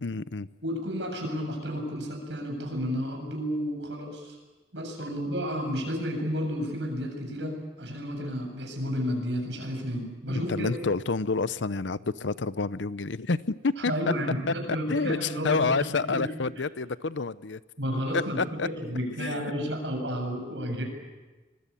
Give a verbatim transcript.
إمم، إمم. وتكون معاك شغلانة محترمة تكون ثابتة يعني وبتاخد منها قبض وخلاص. بس هو الموضوع مش لازم يكون برضه فيه ماديات كتيرة، عشان الوقت أنا بيحسبوها بالماديات مش عارف ليه بشوف أنت اللي كده. أنت قلتهم دول أصلا يعني عدوا تلاتة اربعة مليون جنيه. أيوه يعني بجد متخيل اللي هو سوا معاه بيتكلم شقة لك فيه. ماديات، إيه ده كله ماديات. ما خلاص أنا بقول لك كفاية على شقة و- أو وأجيب.